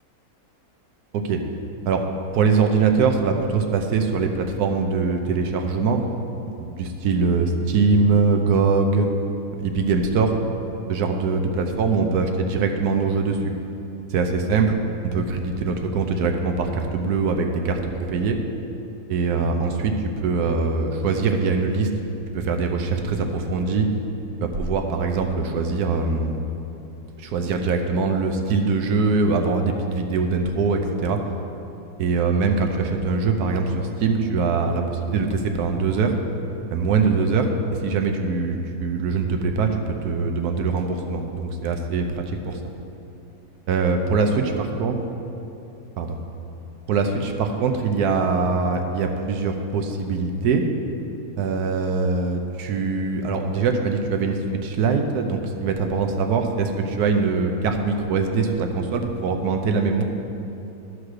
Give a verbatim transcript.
OK. Alors, pour les ordinateurs, ça va plutôt se passer sur les plateformes de téléchargement, du style euh, Steam, G O G, Epic Game Store, ce genre de, de plateforme où on peut acheter directement nos jeux dessus. C'est assez simple, on peut créditer notre compte directement par carte bleue ou avec des cartes pour payer. Et euh, ensuite, tu peux euh, choisir via une liste, tu peux faire des recherches très approfondies, tu vas pouvoir par exemple choisir... euh, choisir directement le style de jeu, avoir des petites vidéos d'intro, et cetera. Et euh, même quand tu achètes un jeu, par exemple sur Steam, tu as la possibilité de le tester pendant deux heures, même moins de deux heures. Et si jamais tu, tu- le jeu ne te plaît pas, tu peux te demander le remboursement. Donc c'est assez pratique pour ça. Euh, pour la Switch, par contre, pardon. Pour la Switch, par contre, il y a, il y a plusieurs possibilités. Euh, tu... Alors déjà, tu m'as dit que tu avais une Switch Lite, donc ce qui va être important de savoir, c'est est-ce que tu as une carte micro S D sur ta console pour pouvoir augmenter la mémoire.